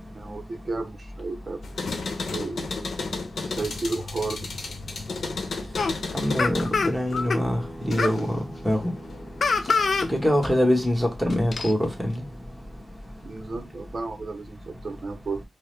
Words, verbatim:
يعني هو كده كده مش هيبقى مش هيسيب الحوار ده. ربنا يعينه بقى ليه هو دماغه كده كده واخدها بيزنس أكتر ما هي كورة، فاهمني؟ بالظبط، فعلا واخدها بيزنس أكتر ما هي كورة.